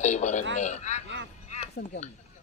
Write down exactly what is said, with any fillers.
এবারে